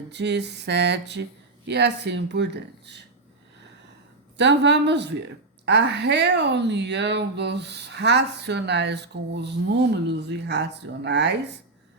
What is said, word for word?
sete e assim por diante. Então, vamos ver. A reunião dos racionais com os números irracionais